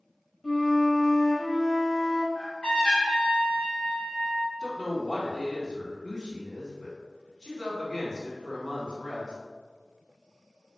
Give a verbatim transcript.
Don't know what it is or who she is, but she's up against it for a month's rest.